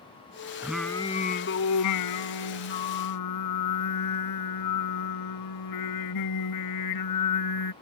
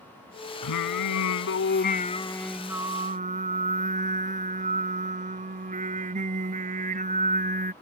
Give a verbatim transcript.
(no speech)